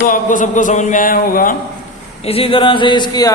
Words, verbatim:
तो आपको सबको समझ में आया होगा। इसी तरह से इसकी